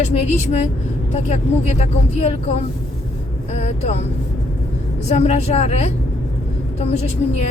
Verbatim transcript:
Też mieliśmy, tak jak mówię, taką wielką e, tą zamrażarę, to my żeśmy nie